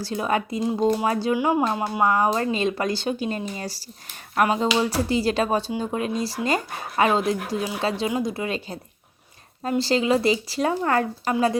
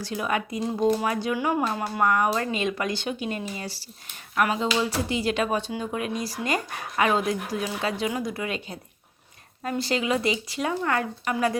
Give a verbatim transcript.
ছিল। আর তিন বৌমার জন্য মা মা আবার নেল পালিশও কিনে নিয়ে এসছে। আমাকে বলছে তুই যেটা পছন্দ করে নিস নে, আর ওদের দুজনকার জন্য দুটো রেখে দে। আমি সেগুলো দেখছিলাম আর আপনাদের